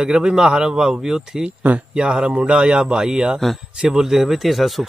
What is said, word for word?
अगर भी मां हरा भाऊ भी थी या हरा मुंडा या भाई आ से बोलते हैं भाई तेरा सुख